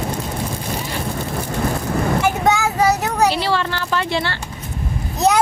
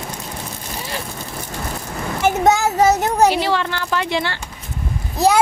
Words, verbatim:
Ada bazar juga. Ini nih. Warna apa aja, Nak? Ya.